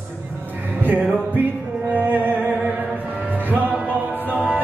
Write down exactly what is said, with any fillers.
It'll be there. Come on, something.